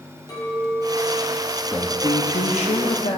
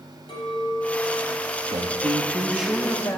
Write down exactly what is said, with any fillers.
Substitution.